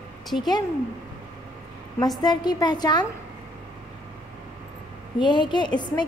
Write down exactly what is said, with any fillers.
ठीक है। मस्दर की पहचान ये है कि इसमें